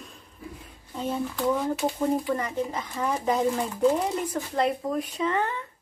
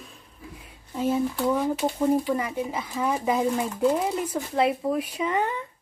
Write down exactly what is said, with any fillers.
Ayan po, ano po kunin po natin lahat dahil may daily supply po siya.